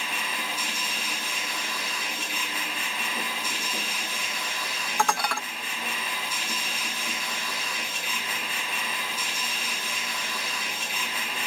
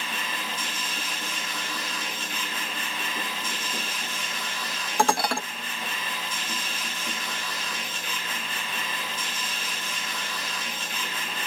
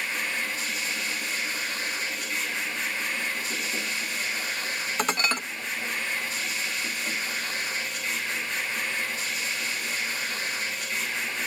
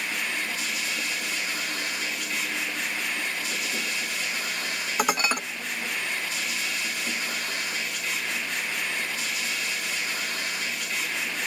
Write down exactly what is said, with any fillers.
(no speech)